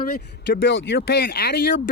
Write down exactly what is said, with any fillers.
to build. You're paying out of your